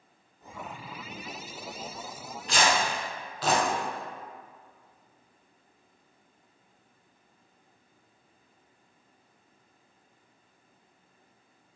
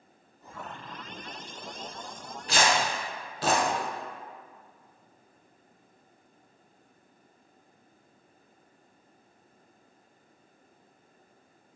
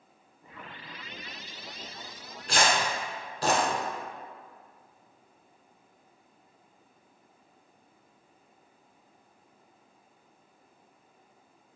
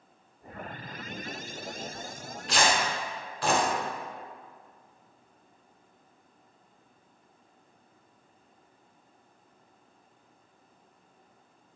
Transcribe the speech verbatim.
(no speech)